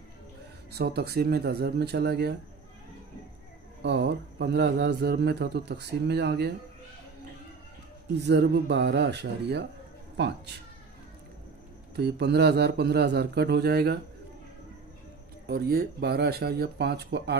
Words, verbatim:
सौ तकसीम में था ज़र्ब में चला गया, और पंद्रह हज़ार ज़र्ब में था तो तकसीम में आ गया। ज़र्ब बारह अशारिया पाँच, तो ये पंद्रह हज़ार पंद्रह हज़ार कट हो जाएगा और ये बारह अशारिया पाँच को आठ